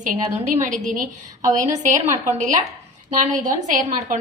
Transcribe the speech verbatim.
ಶೇಂಗಾದ ಉಂಡಿ ಮಾಡಿದ್ದೀನಿ. ಅವೇನು ಸೇರ್ ಮಾಡ್ಕೊಂಡಿಲ್ಲ, ನಾನು ಇದೊಂದು ಸೇರ್ ಮಾಡ್ಕೊಂಡು